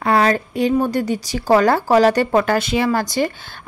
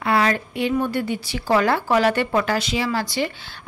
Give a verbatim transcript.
আর এর মধ্যে দিচ্ছি কলা। কলাতে পটাশিয়াম আছে